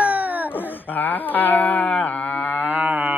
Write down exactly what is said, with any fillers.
Ah.